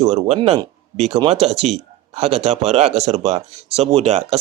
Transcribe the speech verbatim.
cewar wannan bai kamata a ce haka ta faru a ƙasar ba, saboda